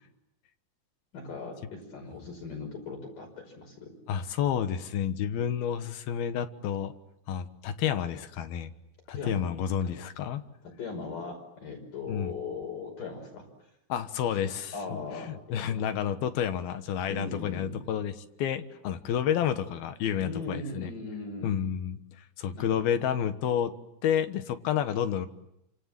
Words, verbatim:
なんか、ティベツさんのおすすめのところとかあったりします？あ、そうですね。自分のおすすめだと、あ、立山ですかね。立立山ご存知山、ですか？立山は、えっうん。と、富山ですか？あ、そうです。ああ、長野と富山のちょっとう間のところにあるとん。ころでして、あの、黒部ダムとかが有名うなところですね。うん。ん。そう、黒部ダム通って、で、そっからなんかどんどん